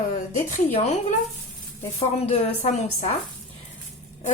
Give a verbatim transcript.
euh, des triangles, des formes de samosa.